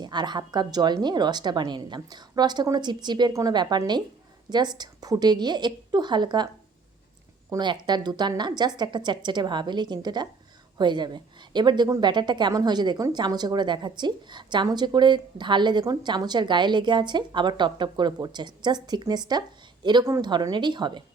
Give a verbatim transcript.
আর half cup জল নিয়ে রসটা বানিয়ে নিলাম। রসটা কোনো চিপচিপের কোনো ব্যাপার নেই, জাস্ট ফুটে গিয়ে একটু হালকা, কোনো একটার দুটার না, জাস্ট একটা চ্যাটচ্যাটে ভাব এলেই কিন্তু এটা হয়ে যাবে। এবার দেখুন ব্যাটারটা কেমন হয়েছে, দেখুন চামচে করে দেখাচ্ছি। চামচে করে ঢাললে দেখুন চামচের গায়ে লেগে আছে, আবার টপ টপ করে পড়ছে। জাস্ট থিকনেসটা এরকম ধরনেরই হবে।